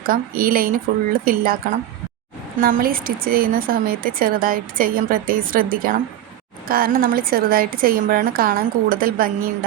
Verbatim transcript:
ഈ line full ഫില്ലാക്കണം. നമ്മൾ ഈ സ്റ്റിച്ച് ചെയ്യുന്ന സമയത്ത് ചെറുതായിട്ട് ചെയ്യാൻ പ്രത്യേകം ശ്രദ്ധിക്കണം. കാരണം നമ്മൾ ചെറുതായിട്ട് ചെയ്യുമ്പോഴാണ് കാണാൻ കൂടുതൽ ഭംഗിയുണ്ടാകുക.